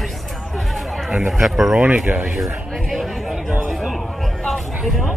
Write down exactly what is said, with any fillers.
And the pepperoni guy here.